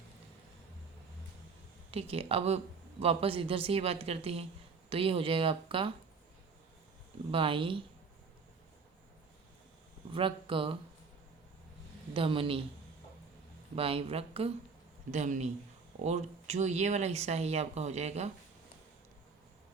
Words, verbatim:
ठीक है। अब वापस इधर से ही बात करते हैं, तो ये हो जाएगा आपका बाई वृक्क धमनी, बाई वृक्क धमनी। और जो ये वाला हिस्सा है ये आपका हो जाएगा